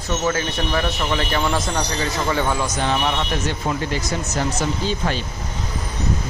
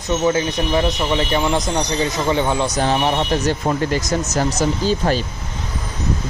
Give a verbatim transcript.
শুভ technician ভাইরা সকলে কেমন আছেন? আশা করি সকলে ভালো আছেন। আমার হাতে যে ফোনটি দেখছেন স্যামসাং ই ফাইভ